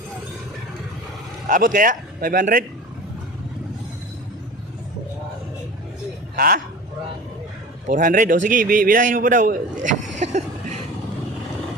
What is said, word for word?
Abot kaya? five hundred? Ha? four hundred? O sige, bilangin mo po daw.